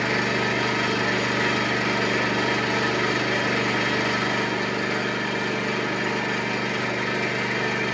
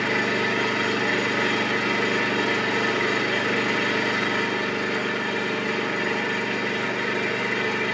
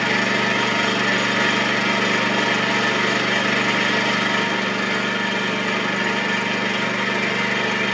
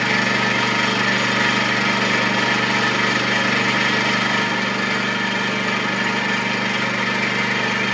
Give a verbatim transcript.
(no speech)